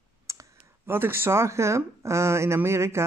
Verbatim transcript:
Wat ik zag uh, in Amerika